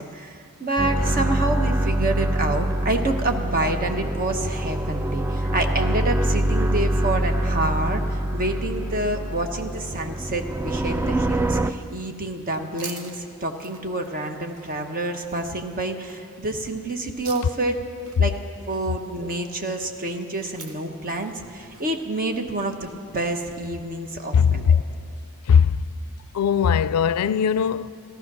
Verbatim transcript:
But somehow we figured it out. I took a bite and it was heavenly. I ended up sitting there for an hour, waiting the watching the sunset behind the hills, eating dumplings, talking to a random travelers passing by. The simplicity of it, like food, nature, strangers, and no plans, it made it one of the best evenings of my life. Oh my god, and you know